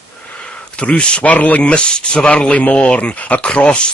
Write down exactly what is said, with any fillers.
Through swirling mists of early morn, across